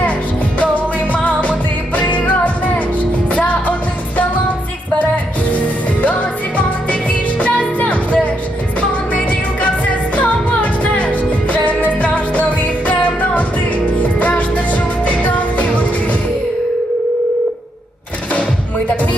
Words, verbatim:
Коли маму ти пригорнеш, за одним столом всіх збереш, досі потихи щастя ждеш, з понеділка все знов почнеш. Вже не страшно від темноти, страшно чути довгі гудки. Ми так